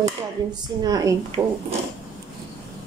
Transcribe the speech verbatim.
Ito yung sinain ko.